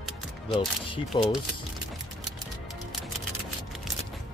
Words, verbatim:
those cheapos.